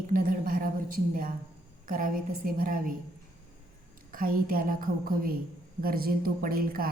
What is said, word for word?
एक नधड भाराभर चिंध्या, करावे तसे भरावे, खाई त्याला खवखवे, गरजेल तो पडेल काय.